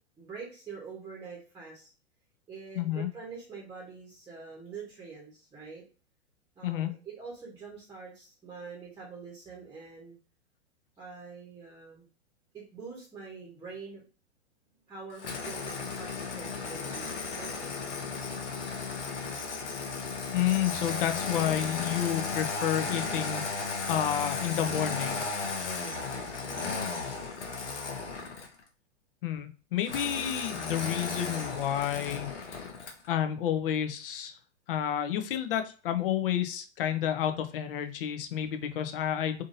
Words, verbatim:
breaks your overnight fast. It Mm-hmm. replenishes my body's um, nutrients, right? Uh, Mm-hmm. it also jumpstarts my metabolism, and I um, it boosts my brain power, focus, and concentration. Mm, so that's why you prefer eating uh, in the morning. Hmm. Maybe the reason why I'm always uh you feel that I'm always kind of out of energies, maybe because I, I